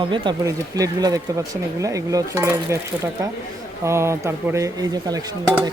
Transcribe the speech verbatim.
হবে। তারপরে এই যে প্লেটগুলো দেখতে পাচ্ছেন, এগুলো এগুলো চলে আসবে একশো টাকা। তারপরে এই যে কালেকশনগুলো